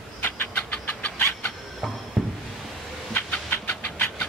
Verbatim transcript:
(no speech)